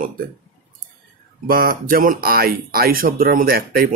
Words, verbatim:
মধ্যে, বা যেমন আই আই শব্দটার মধ্যে একটাই